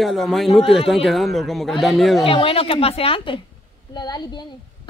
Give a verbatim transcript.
Los más inútiles están quedando, como que les da miedo. Qué bueno que pase antes. Le da y viene.